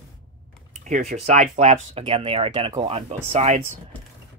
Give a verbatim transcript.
Here's your side flaps. Again, they are identical on both sides.